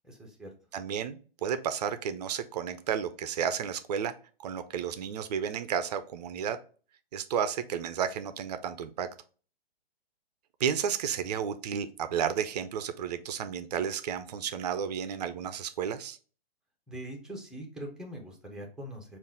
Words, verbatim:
eso es cierto. También puede pasar que no se conecta lo que se hace en la escuela con lo que los niños viven en casa o comunidad. Esto hace que el mensaje no tenga tanto impacto. ¿Piensas que sería útil hablar de ejemplos de proyectos ambientales que han funcionado bien en algunas escuelas? De hecho, sí, creo que me gustaría conocer